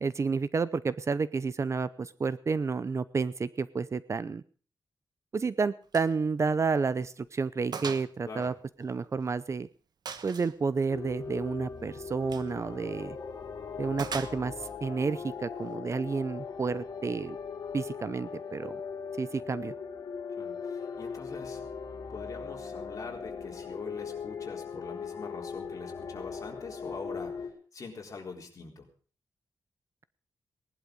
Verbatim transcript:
el significado, porque a pesar de que sí sonaba, pues, fuerte, no no pensé que fuese tan, pues sí, tan tan dada a la destrucción. Creí que trataba, Claro. pues, a lo mejor más de, pues, del poder de de una persona o de de una parte más enérgica, como de alguien fuerte físicamente, pero sí, sí cambió. Claro. Y entonces, ¿podríamos hablar de que si hoy la escuchas por la misma razón que la escuchabas antes, o ahora sientes algo distinto?